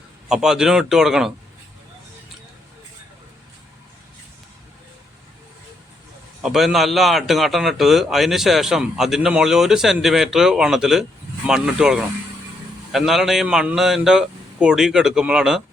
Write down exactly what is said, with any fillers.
അപ്പോൾ അതിനും ഇട്ട് കൊടുക്കണം. അപ്പോൾ നല്ല ആട്ടുംകാട്ടാണ് ഇട്ടത്. അതിന് ശേഷം അതിൻ്റെ മുകളിൽ ഒരു സെൻറ്റിമീറ്റർ വണ്ണത്തിൽ മണ്ണിട്ട് കൊടുക്കണം. എന്നാലാണ് ഈ മണ്ണിൻ്റെ കൊടി കെടുക്കുമ്പോഴാണ്